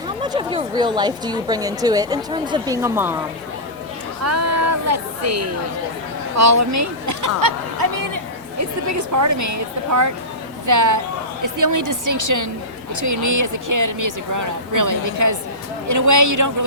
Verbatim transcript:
How much of your real life do you bring into it in terms of being a mom? Uh, let's see. All of me. I mean, it's the biggest part of me. It's the part that it's the only distinction between me as a kid and me as a grown-up, really, because in a way you don't really